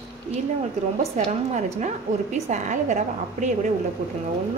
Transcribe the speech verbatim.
இல்லை உங்களுக்கு ரொம்ப சிரமமாக இருந்துச்சுன்னா ஒரு பீஸ் ஆலோவேராவை அப்படியே கூட உள்ளே போட்டுருங்க. ஒன்றும்